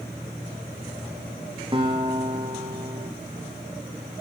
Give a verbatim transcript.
(no speech)